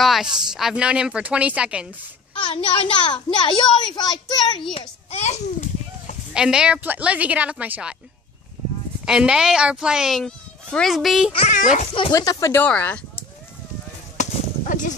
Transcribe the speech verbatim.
Gosh, I've known him for twenty seconds. Oh, no, no, no. You owe me for like three hundred years. And they're pl Lizzie, get out of my shot. And they are playing Frisbee with, with the fedora.